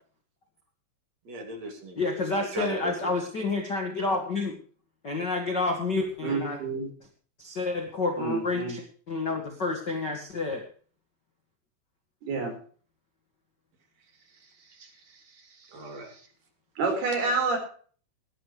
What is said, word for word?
Yeah, they're listening. Yeah, because I said I, I was sitting here trying to get off mute, and then I get off mute, and mm-hmm. I said corporation. Mm-hmm. You know, the first thing I said. Yeah. All right. Okay, Alan.